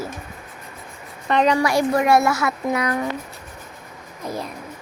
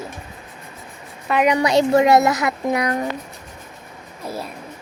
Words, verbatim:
para maibura lahat ng ayan.